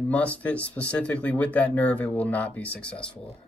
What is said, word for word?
must fit specifically with that nerve, it will not be successful.